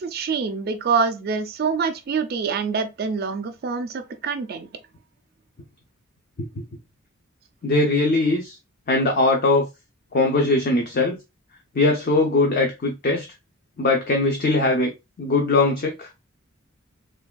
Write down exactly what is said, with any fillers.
a shame because there's so much beauty and depth in longer forms of the content. There really is, and the art of conversation itself. We are so good at quick test, but can we still have a good long check?